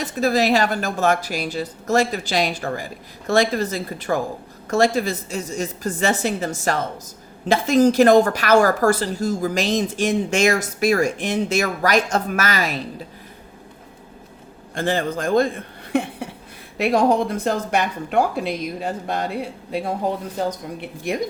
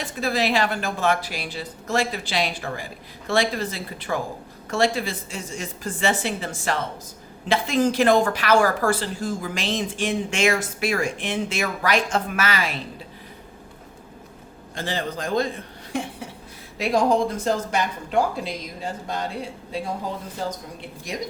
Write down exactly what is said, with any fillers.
Collective ain't having no block changes. Collective changed already. Collective is in control. Collective is, is, is possessing themselves. Nothing can overpower a person who remains in their spirit, in their right of mind. And then it was like, what? They gonna hold themselves back from talking to you. That's about it. They gonna hold themselves from get, giving